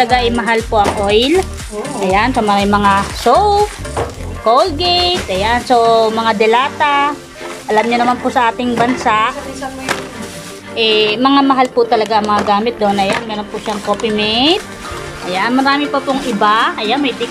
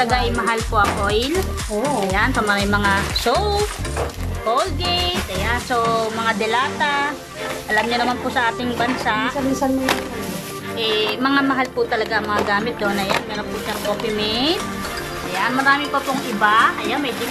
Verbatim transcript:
Talaga ay mahal po ang oil. Ayan, so may mga soap, Colgate, ayan, so mga delata. Alam niyo naman po sa ating bansa, eh, mga mahal po talaga ang mga gamit doon. Ayan, meron po siyang Coffee Mate. Ayan, marami pa pong iba. Ayan, may